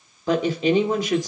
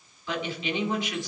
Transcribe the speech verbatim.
But if anyone should